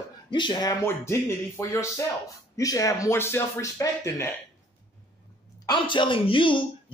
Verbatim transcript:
You should have more dignity for yourself. You should have more self-respect than that. I'm telling you,